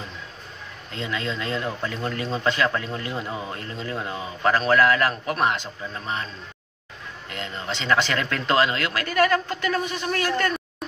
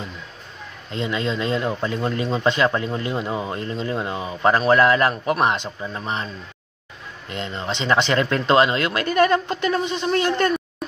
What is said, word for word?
Ayun, ayun, ayun, oh, palingon-lingon pa siya, palingon-lingon, oh, ilingon-lingon, oh, parang wala lang, pumasok na naman. Ayan, oh, kasi nakasira yung pintuan, oh, yung may dinadampot na naman sa samayan din.